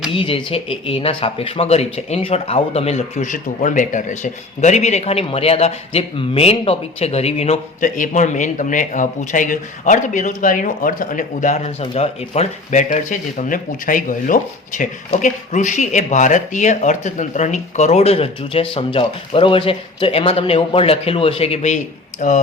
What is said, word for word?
બી જે છે એ એના સાપેક્ષમાં ગરીબ છે. ઇન શોર્ટ આવું તમે લખ્યું છે તો પણ બેટર રહેશે. ગરીબી રેખાની મર્યાદા જે મેઇન ટોપિક છે ગરીબીનો, તો એ પણ મેઇન તમને પૂછાઈ ગયું. અર્થ બેરોજગારીનો અર્થ અને ઉદાહરણ સમજાવો એ પણ બેટર છે, જે તમને પૂછાઈ ગયેલો છે. ઓકે, કૃષિ એ ભારતીય અર્થતંત્રની કરોડરજ્જુ છે, સમજાવો. બરોબર છે. તો એમાં તમને એવું પણ લખેલું હશે કે ભાઈ